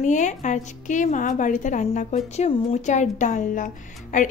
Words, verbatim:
নিয়ে আজকে মা বাড়িতে রান্না করছে মোচার ডালনা। আর